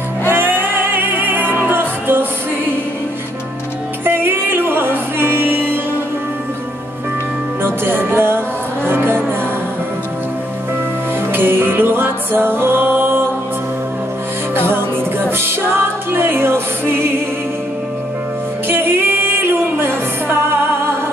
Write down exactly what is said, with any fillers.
אין בך דופי כאילו אוויר נותן לך הגנה כאילו הצרות כבר מתגבשות ליופי כאילו מעפר